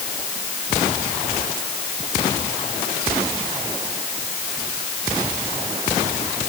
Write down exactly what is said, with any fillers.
(no speech)